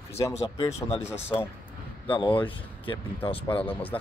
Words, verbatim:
Fizemos a personalização da loja, que é pintar os paralamas da